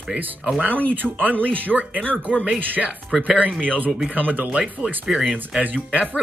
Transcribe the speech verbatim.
space, allowing you to unleash your inner gourmet chef. Preparing meals will become a delightful experience as you effortlessly